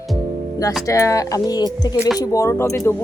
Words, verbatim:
গাছটা আমি এর থেকে বেশি বড় টবে দেবো